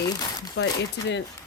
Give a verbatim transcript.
but it didn't